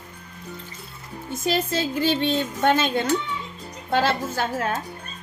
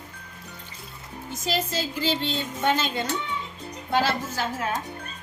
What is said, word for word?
एसे एसे ग्रेभि बानायगोन बारा बुरजा होआ